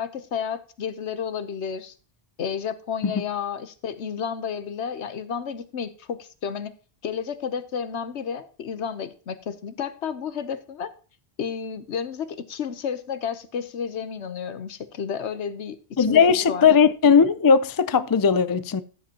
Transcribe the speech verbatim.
belki seyahat gezileri olabilir. E, Japonya'ya, işte İzlanda'ya bile. Yani İzlanda'ya gitmeyi çok istiyorum. Hani gelecek hedeflerimden biri İzlanda'ya gitmek kesinlikle. Hatta bu hedefimi e, önümüzdeki iki yıl içerisinde gerçekleştireceğime inanıyorum bir şekilde. Öyle bir içimde Kuzey his ışıkları var. için mi yoksa kaplıcalar için?